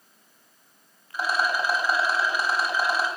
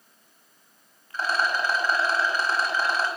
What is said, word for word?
(no speech)